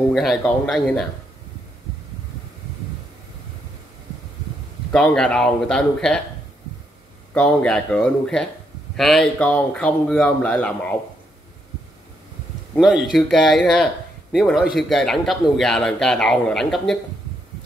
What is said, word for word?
hai con đá như thế nào? Con gà đòn người ta nuôi khác, con gà cựa nuôi khác, hai con không gom lại là một. Nói gì sư kê ha, nếu mà nói sư kê đẳng cấp nuôi gà là gà đòn là đẳng cấp nhất.